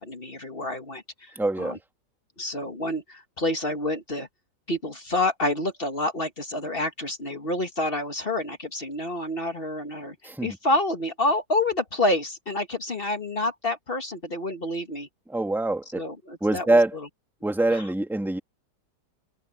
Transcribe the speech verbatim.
happened to me everywhere I went. Oh, yeah. Um, so one place I went, the people thought I looked a lot like this other actress, and they really thought I was her. And I kept saying, "No, I'm not her. I'm not her." They followed me all over the place, and I kept saying, "I'm not that person," but they wouldn't believe me. Oh, wow. It So it's, was that was a that little. was that in the in the